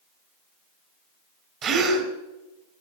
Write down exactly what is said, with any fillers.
(no speech)